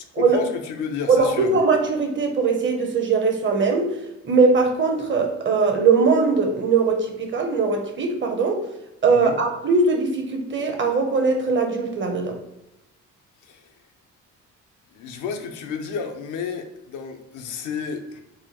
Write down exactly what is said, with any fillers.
Je Oui, comprends ce que tu veux dire, on c'est a plus sûr. de maturité pour essayer de se gérer soi-même, mais par contre, euh, le monde neurotypical, neurotypique, pardon, euh, Mhm. a plus de difficultés à reconnaître l'adulte là-dedans. Je vois ce que tu veux dire, mais dans- c'est